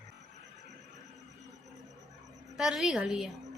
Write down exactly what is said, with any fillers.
तर्री घली है।